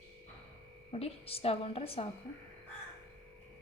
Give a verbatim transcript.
ನೋಡಿ ಇಷ್ಟ ಆಗೊಂಡ್ರೆ ಸಾಕು.